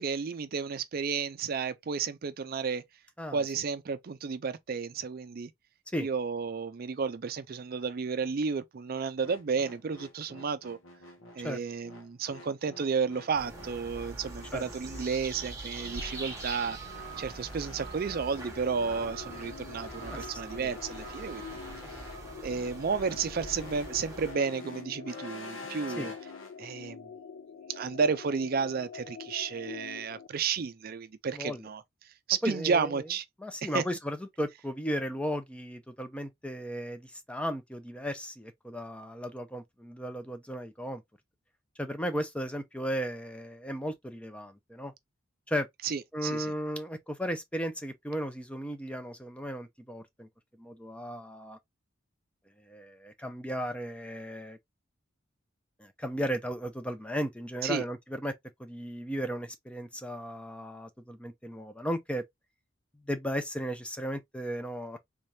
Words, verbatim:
che al limite è un'esperienza e puoi sempre tornare Ah, quasi sì. sempre al punto di partenza, quindi Sì. io mi ricordo per esempio sono andato a vivere a Liverpool, non è andata bene, però tutto sommato, Cer ehm, son contento di averlo fatto, insomma ho imparato Certo. l'inglese anche nelle difficoltà. Certo ho speso un sacco di soldi, però sono ritornato una Eh. persona diversa alla fine, quindi ehm, muoversi, far sembe sempre bene come dicevi tu, in più, Sì. ehm, andare fuori di casa ti arricchisce a prescindere, quindi perché Avoglia. no? Ma poi ehm, Spingiamoci. ma sì, ma poi soprattutto ecco, vivere luoghi totalmente distanti o diversi, ecco, dalla tua comf dalla tua zona di comfort. Cioè per me questo ad esempio è è molto rilevante, no, cioè, Sì, sì, sì. mhmm, ecco fare esperienze che più o meno si somigliano, secondo me non ti porta in qualche modo a, ehm, cambiare ehm, cambiare tau totalmente, in generale Sì. non ti permette, ecco, di vivere un'esperienza totalmente nuova. Non che debba essere necessariamente, no